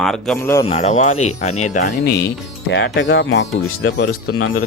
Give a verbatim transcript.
మార్గంలో నడవాలి అనే దానిని తేటగా మాకు విశదపరుస్తున్నందుకు